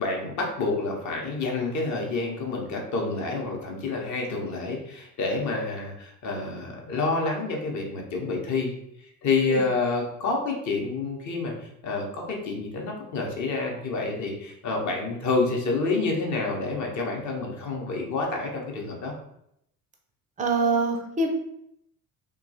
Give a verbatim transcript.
Bạn bắt buộc là phải dành cái thời gian của mình cả tuần lễ hoặc là thậm chí là hai tuần lễ để mà, ờ, lo lắng cho cái việc mà chuẩn bị thi. Thì, Ừm. ờ, có cái chuyện khi mà, ờ, có cái chuyện gì đó nó bất ngờ xảy ra như vậy thì, ờ, bạn thường sẽ xử lý như thế nào để mà cho bản thân mình không bị quá tải trong cái trường hợp đó? Ờ, khi